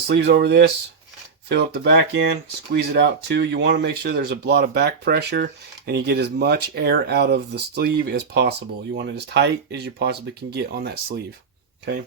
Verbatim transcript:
sleeves over this, fill up the back end, squeeze it out too. You want to make sure there's a lot of back pressure and you get as much air out of the sleeve as possible. You want it as tight as you possibly can get on that sleeve. Okay.